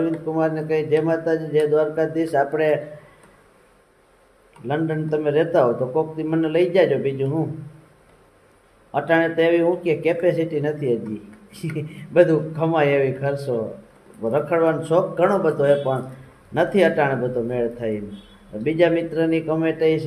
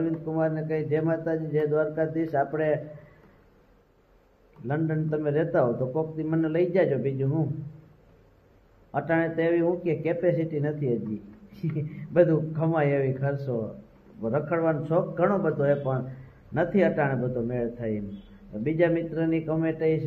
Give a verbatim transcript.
અરવિંદ કુમારને કહી, જય માતાજી, જય દ્વારકાધીશ. આપણે લંડન તમે રહેતા હો તો કોકથી મને લઈ જાજો. બીજું હું અટાણે તો એવી હું કે કેપેસિટી નથી હજી, બધું કમાય એવી ખર્ચો, રખડવાનો શોખ ઘણો બધો એ પણ નથી અટાણે બધો મેળ થાય. બીજા મિત્રની કમેન્ટ એ